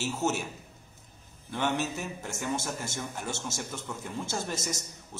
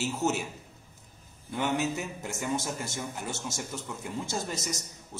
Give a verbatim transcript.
injuria. Nuevamente, prestemos atención a los conceptos porque muchas veces